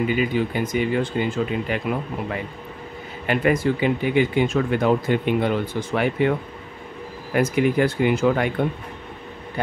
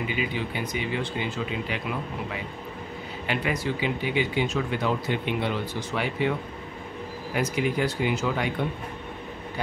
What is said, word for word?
delete, you can save your screenshot in Tecno Mobile. And friends, you can take a screenshot without three finger also. Swipe here and click a screenshot icon.